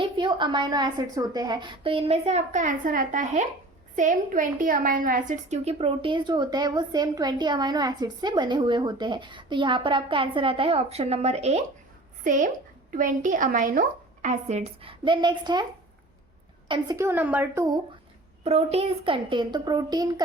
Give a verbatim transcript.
If you amino acids होते हैं, तो इनमें से आपका आंसर आता है सेम ट्वेंटी अमाइनो एसिड्स, क्योंकि प्रोटीन्स जो होते हैं वो सेम ट्वेंटी अमाइनो एसिड्स से बने हुए होते हैं। तो यहाँ पर आपका आंसर आता है option number A, same twenty amino acids. Then next है MCQ number two, proteins contain. तो प्रोटीन